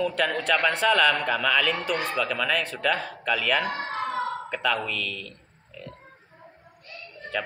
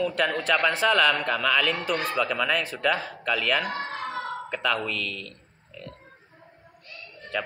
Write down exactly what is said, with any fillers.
Dan ucapan salam kama alimtum, sebagaimana yang sudah kalian ketahui.